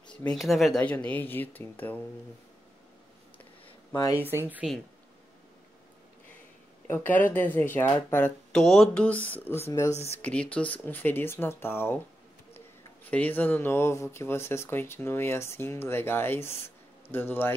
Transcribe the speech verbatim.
Se bem que na verdade eu nem edito, então... Mas enfim... Eu quero desejar para todos os meus inscritos um Feliz Natal. Feliz Ano Novo, que vocês continuem assim, legais, dando like.